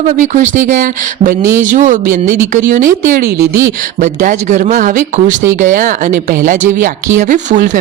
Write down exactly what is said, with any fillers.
ભાભી ખુશ થઈ ગયા. બંને જુઓ બંને દીકરીઓને તેડી લીધી. બધા જ ઘરમાં હવે ખુશ થઈ ગયા અને પહેલા જેવી આખી હવે ફૂલ